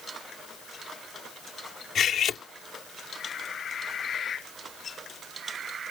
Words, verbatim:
(no speech)